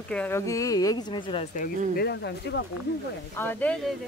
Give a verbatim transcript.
여기 얘기 좀 해주라 했어요. 여기 음. 매장 사람 찍어갖고 홍보해. 아, 네네네.